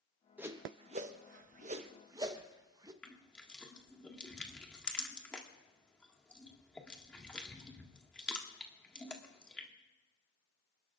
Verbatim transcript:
(no speech)